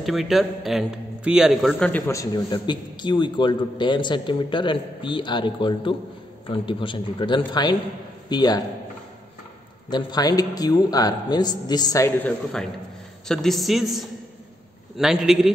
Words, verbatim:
centimeter and P R equal to twenty-four centimeter. P Q equal to ten centimeter and P R equal to twenty-four centimeter. Then find P R. Then find Q R, means this side you have to find. So this is ninety degree.